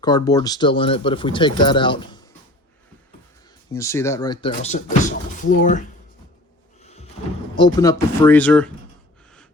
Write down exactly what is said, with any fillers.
Cardboard is still in it, but if we take that out, you can see that right there. I'll set this on the floor. Open up the freezer.